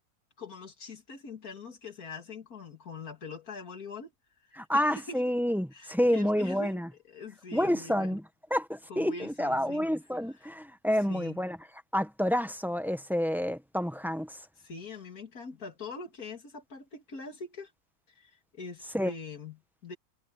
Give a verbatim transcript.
como los chistes internos que se hacen con, con la pelota de voleibol. Ah, sí, sí, muy buena. Sí, Wilson. Sí, Wilson, se llama sí. Wilson. Es sí. muy buena. Actorazo ese Tom Hanks. Sí, a mí me encanta todo lo que es esa parte clásica este, sí. de